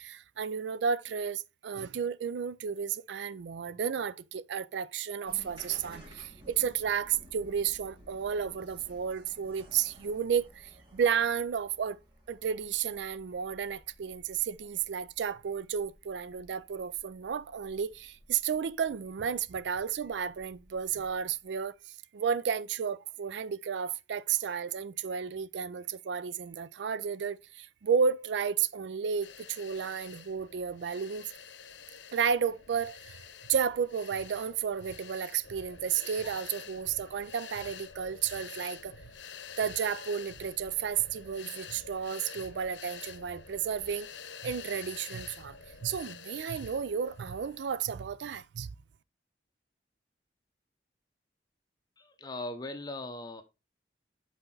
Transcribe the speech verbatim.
And you know the tres- uh, tu- you know tourism and modern artic- attraction of Rajasthan. It attracts tourists from all over the world for its unique blend of a, a tradition and modern experiences. Cities like Jaipur, Jodhpur, and Udaipur offer not only historical moments but also vibrant bazaars where one can shop for handicraft, textiles, and jewelry. Camel safaris in the Thar Desert, boat rides on Lake Pichola, and hot air balloons ride over Jaipur provide the unforgettable experience. The state also hosts the contemporary cultures like the Jaipur Literature Festival, which draws global attention while preserving in traditional charm. So, may I know your own thoughts about that? Uh, well, uh,